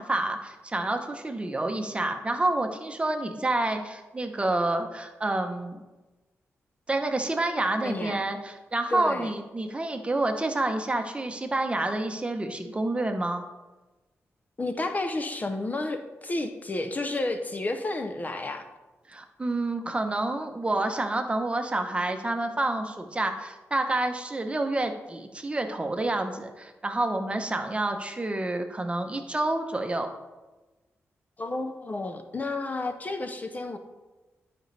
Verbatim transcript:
法，想要出去旅游一下。然后我听说你在那个，嗯，在那个西班牙那嗯，边，然后对。你你可以给我介绍一下去西班牙的一些旅行攻略吗？你大概是什么季节？就是几月份来呀？嗯，可能我想要等我小孩他们放暑假，大概是六月底七月头的样子，然后我们想要去可能一周左右。哦，那这个时间我